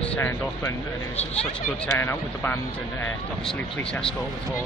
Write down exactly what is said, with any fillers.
Turned up and, and it was such a good turnout with the band, and uh, obviously police escort with horses.